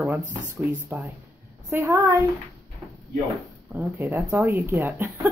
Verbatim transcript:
wants to squeeze by. Say hi. Yo. Okay, that's all you get.